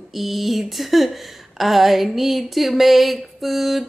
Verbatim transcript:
eat. I need to make food